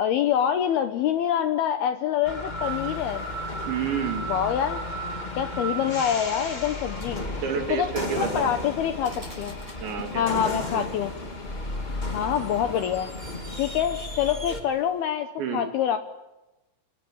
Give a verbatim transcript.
अरे यार ये लग ही नहीं रहा अंडा, ऐसे लग रहा है जैसे पनीर है। हम्म। वाह यार, क्या सही बनवाया यार, एकदम सब्जी। चलो तो टेस्ट करके तो बताओ। पराठे से भी खा सकती हूँ। हाँ हाँ टेस्ट हाँ, मैं करके खाती हूँ। हाँ हाँ, बहुत बढ़िया है। ठीक है, चलो फिर कर लो, मैं इसको हम्म। खाती हूँ।